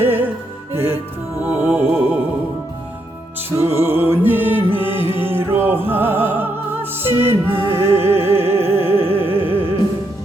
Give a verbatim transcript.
때에도 주님이 위로하시네.